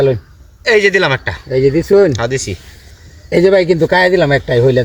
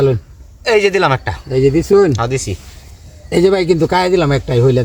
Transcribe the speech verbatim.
এই যে দিলাম একটা, এই যে দিছুন, হ্যাঁ দিছি। এই যে ভাই কিন্তু কায়া দিলাম একটাই হইলে